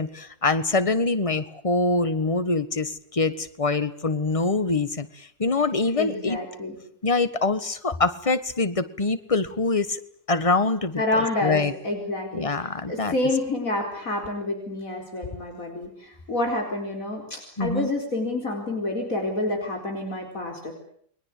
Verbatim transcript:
and suddenly my whole mood will just get spoiled for no reason. You know what? Even it, Exactly. yeah, it also affects with the people who is around with us, Around us, right? exactly. Yeah, that is. Same thing hap- happened with me as well, my buddy. What happened, you know? I was Mhm. just thinking something very terrible that happened in my past.